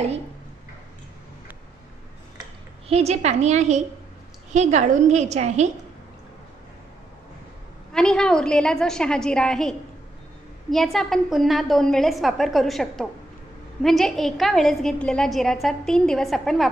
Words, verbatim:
हे जे पाणी आहे हे गाळून घ्यायचे आहे आणि हा उरलेला जो शहाजिरा आहे याचा आपण पुन्हा दोन वेळेस वापर करू शकतो, म्हणजे एका वेळेस घेतलेला जिराचा तीन दिवस आपण वापर